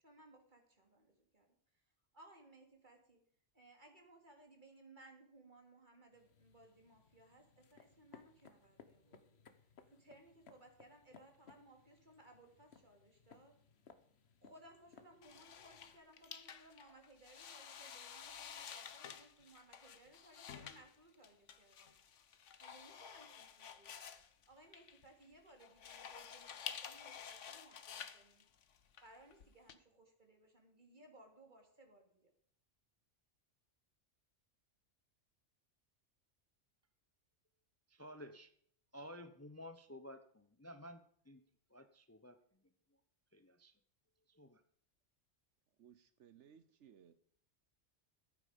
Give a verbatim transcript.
چون من با فکت شهر آرزو کردم. آقای مهدی فتحی اگه معتقدی بین من هومان محمد بازی مافیا هست اصلا اسم منو که نباید بیاری. تو ترنی که صحبت کردم الهه فقط مافیاست چون به ابوالفضل چالش داد. خودم پا شدم هومان رو تارگت کردم، خودم رو محمد حیدری رو تارگت کردم، محمد حیدری رو تارگت کردم، نصر رو تارگت کردم. آقای مهدی فتحی یه بار دیگه قرار نیست دیگه همیشه خوش پلی باشم دیگه، یه بار دو بار سه بار دیگه. چالش آقای هومان صحبت کن. نه من این باید صحبت کنم. خیلی از صحبت خوش پلی کیه؟